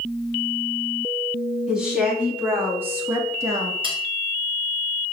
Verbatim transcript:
His shaggy brows swept down.